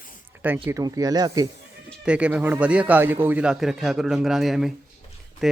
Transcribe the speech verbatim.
ਟੈਂਕੀ ਟੂੰਕੀਆਂ ਲਿਆ ਕੇ, ਤੇ ਕਿਵੇਂ ਹੁਣ ਵਧੀਆ ਕਾਗਜ਼ ਕੂਗਜ਼ ਲਾ ਕੇ ਰੱਖਿਆ ਕਰੋ ਡੰਗਰਾਂ ਦੇ ਐਵੇਂ।